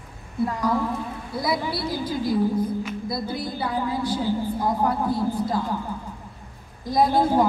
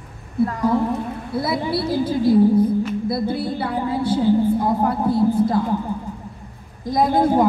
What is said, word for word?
Now, let me introduce the three dimensions of our theme star. Level one.